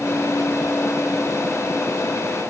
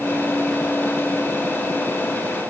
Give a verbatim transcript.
(no speech)